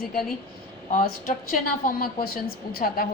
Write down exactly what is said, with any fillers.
basically સ્ટ્રક્ચરના ફોર્મમાં questions પૂછાતા હોય